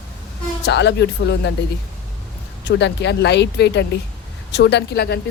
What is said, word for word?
చాలా బ్యూటిఫుల్ ఉందండి ఇది చూడడానికి. అండ్ లైట్ వెయిట్ అండి, చూడడానికి ఇలా కనిపిస్తుంది.